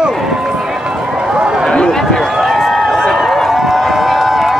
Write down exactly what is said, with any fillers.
Yeah,